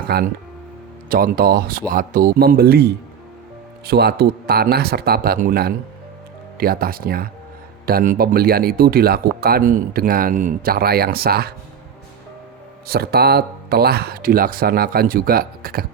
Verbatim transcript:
Kan contoh suatu membeli suatu tanah serta bangunan di atasnya, dan pembelian itu dilakukan dengan cara yang sah serta telah dilaksanakan juga